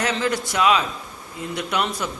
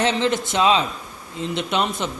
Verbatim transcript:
I have made a chart in the terms of